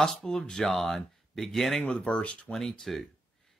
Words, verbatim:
Gospel of John, beginning with verse twenty-two.